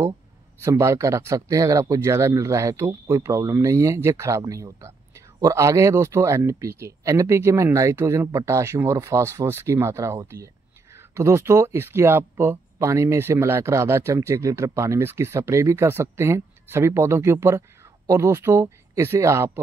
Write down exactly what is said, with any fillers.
को संभाल कर रख सकते हैं। अगर आपको ज़्यादा मिल रहा है तो कोई प्रॉब्लम नहीं है, ये खराब नहीं होता। और आगे है दोस्तों एन पी के। एन पी के में नाइट्रोजन, पोटाशियम और फास्फोरस की मात्रा होती है। तो दोस्तों इसकी आप पानी में इसे मिलाकर आधा चम्मच एक लीटर पानी में इसकी स्प्रे भी कर सकते हैं सभी पौधों के ऊपर। और दोस्तों इसे आप